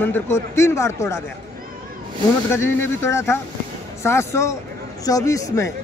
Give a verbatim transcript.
मंदिर को तीन बार तोड़ा गया। मोहम्मद गजनी ने भी तोड़ा था सात सौ चौबीस में।